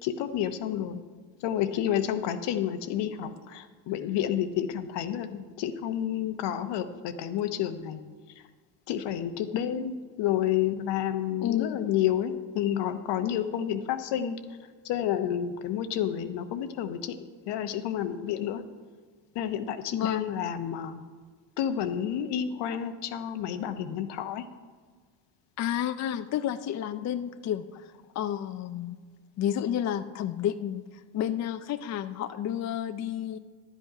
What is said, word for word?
Chị tốt nghiệp xong rồi. Xong rồi khi mà trong quá trình mà chị đi học bệnh viện thì chị cảm thấy là chị không có hợp với cái môi trường này. Chị phải trực đêm rồi làm rất là Ừm. nhiều ấy, ừm, có có nhiều công việc phát sinh, cho nên là cái môi trường ấy nó không thích hợp với chị, thế là chị không làm bệnh viện nữa. Nên là hiện tại chị đang Vâng. làm, ờ, tư vấn y khoa cho mấy bảo hiểm nhân thọ ấy. À, tức là chị làm bên, kiểu, ờ, ví dụ như là thẩm định bên, a, khách hàng họ đưa đi